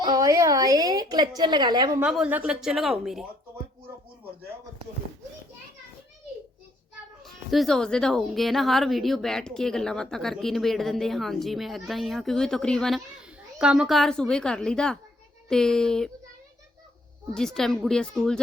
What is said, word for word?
ओए ओए क्लचर लगा लिया, मम्मा बोल रहा क्लचर लगाओ मेरे। ਤੁਸੀਂ ਸੋਚਦੇ ਤਾਂ ਹੋਵੋਗੇ ਨਾ ਹਰ ਵੀਡੀਓ ਬੈਠ ਕੇ ਗੱਲਾਂ ਬਾਤਾਂ ਕਰਕੇ ਨਿਬੇੜ ਦਿੰਦੇ। ਹਾਂਜੀ ਮੈਂ ਇਦਾਂ ਹੀ ਹਾਂ, ਕਿਉਂਕਿ ਤਕਰੀਬਨ ਕੰਮਕਾਰ ਸਵੇਰੇ ਕਰ ਲਈਦਾ ਤੇ ਜਿਸ ਟਾਈਮ ਗੁੜੀਆ ਸਕੂਲ